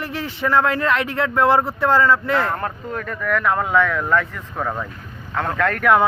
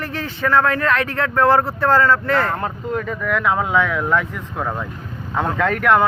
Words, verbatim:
কি সেনাবাহিনীর ID card ব্যবহার করতে পারেন আপনি? আমার তো এটা দেন, আমার লাইসেন্স করা ভাই, আমার গাড়িটা আমার